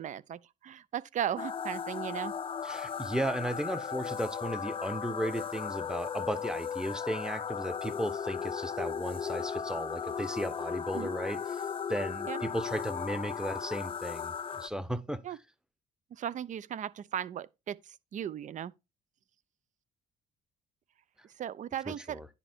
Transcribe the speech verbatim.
minutes, like, "Let's go," kinda thing, you know? Yeah, and I think unfortunately that's one of the underrated things about about the idea of staying active is that people think it's just that one size fits all, like, if they see a bodybuilder, Mhm. right, then Yeah. people try to mimic that same thing, so Yeah. So I think you just kinda have to find what fits you, you know? So with that For being said sure.